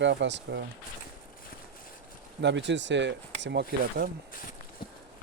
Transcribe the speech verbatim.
Parce que d'habitude c'est moi qui l'attends.